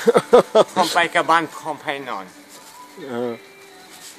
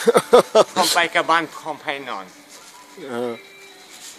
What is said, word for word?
พร้อมไปกับบ้านพร้อมไปนอน